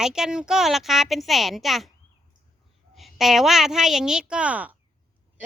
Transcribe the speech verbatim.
ขายกันก็ราคาเป็นแสนจ้ะแต่ว่าถ้าอย่างนี้ก็